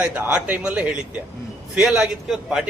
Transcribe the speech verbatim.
ಆ ಟೈಮಲ್ಲೇ ಹೇಳಿದ್ದೆ. Fail ಆಗಿದ್ಕೆ party